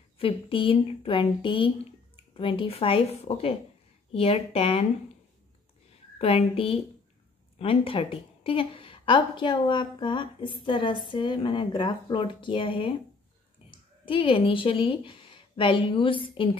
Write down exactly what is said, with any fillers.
fifteen, twenty, twenty-five, okay, here ten, twenty and thirty, ठीक है। अब क्या हुआ आपका, इस तरह से मैंने ग्राफ प्लॉट किया है, ठीक है। Initially values increase